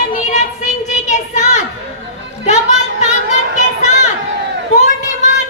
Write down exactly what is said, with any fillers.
नीरज सिंह जी के साथ डबल ताकत के साथ पूर्णिमा